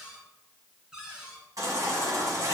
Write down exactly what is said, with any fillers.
(no speech)